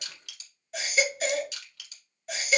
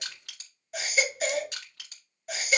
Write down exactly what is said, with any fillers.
(no speech)